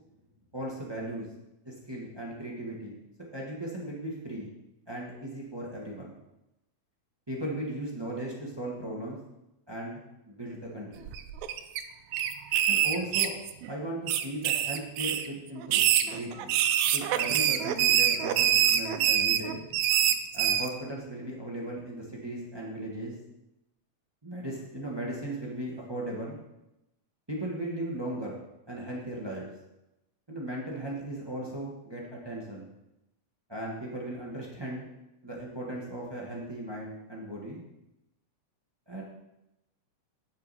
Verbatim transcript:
also values skill and creativity. So education will be free and easy for everyone. People will use knowledge to solve problems and build the country. And also, I want to see the healthcare will improve greatly. Because every person will get proper treatment and needed. And hospitals will be available in the cities and villages. Medic- you know, medicines will be affordable. People will live longer and healthier lives. You know, mental health is also get attention, and people will understand the importance of a healthy mind and body. And